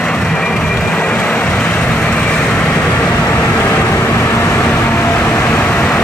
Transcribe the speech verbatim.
(no speech)